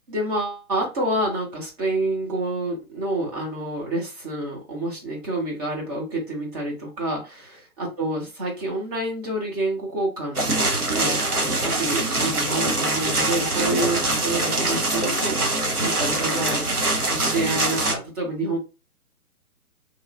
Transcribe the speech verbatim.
で、まあ、あとはなんかスペイン語の、あの、レッスンをもしね、興味があれば受けてみたりとか、あと最近オンライン上で言語交換のね、あの、アプリ、あの、あると思うので、そういう友達が一緒にね、なんかお互い教え合いながら、例えば日本